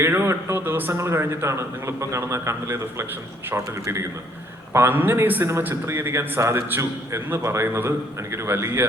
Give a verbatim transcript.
ഏഴോ എട്ടോ ദിവസങ്ങൾ കഴിഞ്ഞിട്ടാണ് നിങ്ങളിപ്പം കാണുന്ന കണ്ണിലെ റിഫ്ലക്ഷൻ ഷോട്ട് കിട്ടിയിരിക്കുന്നത്. അപ്പൊ അങ്ങനെ ഈ സിനിമ ചിത്രീകരിക്കാൻ സാധിച്ചു എന്ന് പറയുന്നത് എനിക്കൊരു വലിയ